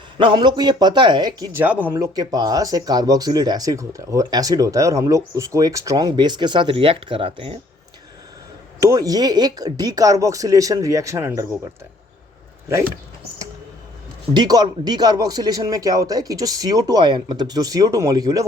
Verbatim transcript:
ना हम लोग को ये पता है कि जब हम लोग के पास एक कार्बोक्सिलिक एसिड होता है, वो एसिड होता है और हम लोग उसको एक स्ट्रॉन्ग बेस के साथ रिएक्ट कराते हैं तो ये एक डीकार्बोक्सिलेशन रिएक्शन अंडरगो करता है, राइट। डीकार्बोक्सिलेशन में क्या होता है कि जो सी ओ टू आयन मतलब जो सी ओ टू मॉलिक्यूल है